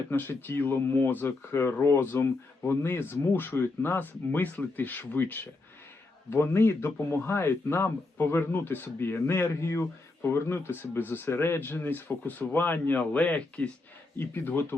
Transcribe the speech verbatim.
Наше тіло, мозок, розум, вони змушують нас мислити швидше. Вони допомагають нам повернути собі енергію, повернути собі зосередженість, фокусування, легкість і підготування.